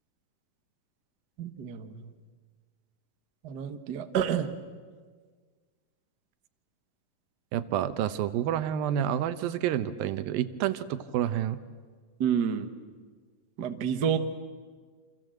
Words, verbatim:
ボランティア。やっぱ、だからそう、ここら辺はね、上がり続けるんだったらいいんだけど、一旦ちょっとここら辺。うん。まあ、微増